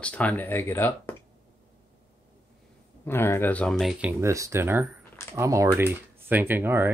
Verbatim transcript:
It's time to egg it up. Alright, as I'm making this dinner, I'm already thinking, alright,